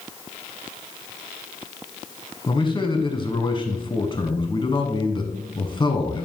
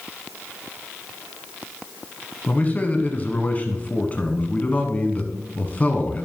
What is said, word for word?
When we say that it is a relation of four terms, we do not mean that Othello